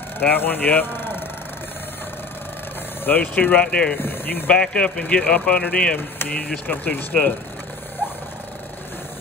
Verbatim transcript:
That one, yep. Those two right there. You can back up and get up under them, and you just come through the stud.